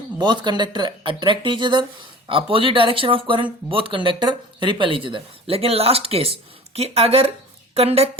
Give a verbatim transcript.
both conductor attract each other, opposite direction of current both conductor repel each other. लेकिन last case कि अगर conductor